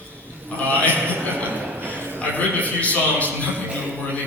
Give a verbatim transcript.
Uh, I've written a few songs, nothing noteworthy.